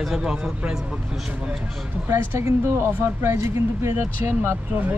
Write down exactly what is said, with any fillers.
যাবে offer price বত্রিশশো পঞ্চাশ। তো প্রাইসটা কিন্তু অফার প্রাইসে কিন্তু পেয়ে যাচ্ছেন মাত্র